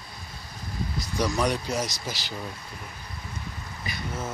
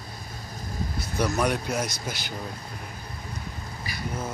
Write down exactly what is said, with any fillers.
It's the Malipi Ice Special right there.